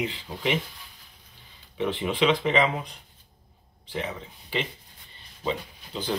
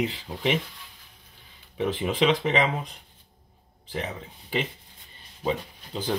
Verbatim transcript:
¿ok? Pero si no se las pegamos, se abren, ¿ok? Bueno, entonces